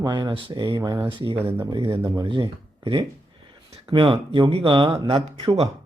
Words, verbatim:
마이너스 A 마이너스 이가 된단 말이지. 된단 말이지. 그지? 그러면 여기가 not Q가